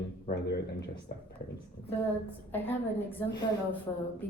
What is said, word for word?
rather than just like parents. But I have an example of uh,